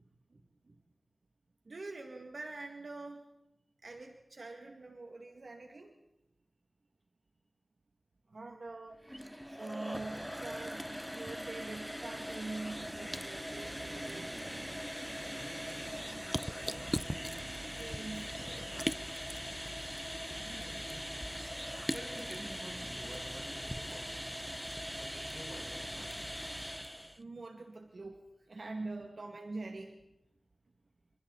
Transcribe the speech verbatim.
Do you remember and uh, any childhood memories, anything? And uh, uh, from your favorite cartoon and your favorite games. Well, I think everyone was one superpower. For me, it was Batman. Motu Patlu and uh, Tom and Jerry.